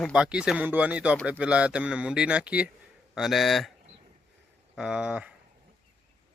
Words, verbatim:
બાકી છે મૂંડવાની, તો આપણે પહેલાં તેમને મૂંડી નાખીએ અને